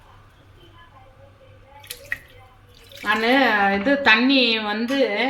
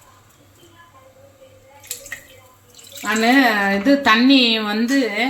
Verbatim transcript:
நான் இது தண்ணி வந்து